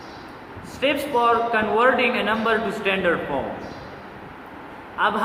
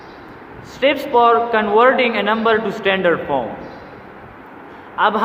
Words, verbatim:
Steps for converting a number to standard form. अब